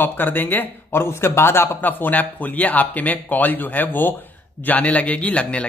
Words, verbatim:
Stop कर देंगे और उसके बाद आप अपना फोन ऐप खोलिए, आपके में कॉल जो है वो जाने लगेगी, लगने लगेगी।